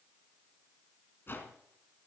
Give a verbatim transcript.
(no speech)